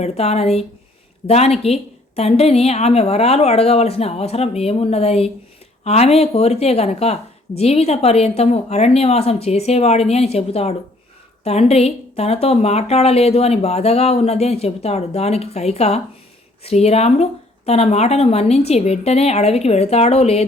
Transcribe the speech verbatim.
పెడతానని, దానికి తండ్రిని ఆమె వరాలు అడగవలసిన అవసరం ఏమున్నదని, ఆమె కోరితే గనక జీవిత పర్యంతము అరణ్యవాసం చేసేవాడిని అని చెబుతాడు. తండ్రి తనతో మాట్లాడలేదు అని బాధగా ఉన్నది అని చెబుతాడు. దానికి కైక శ్రీరాముడు తన మాటను మన్నించి వెంటనే అడవికి వెళతాడో లేదో